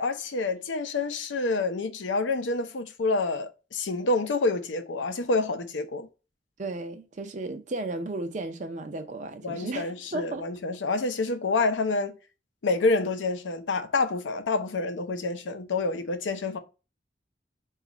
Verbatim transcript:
而且健身是你只要认真的付出了行动就会有结果，而且会有好的结果。对，就是见人不如健身嘛，在国外就是。完全是，完全是。而且其实国外他们每个人都健身，大大部分啊，大部分人都会健身，都有一个健身房。